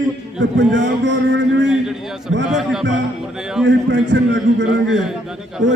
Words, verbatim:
ਤੇ ਪੰਜਾਬ ਗੌਰਮੈਂਟ ਨੇ ਵੀ ਵਾਅਦਾ ਕੀਤਾ ਕਿ ਇਹ ਪੈਨਸ਼ਨ ਲਾਗੂ ਕਰਾਂਗੇ।